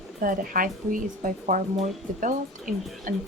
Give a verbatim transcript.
that High three is by far more developed in, and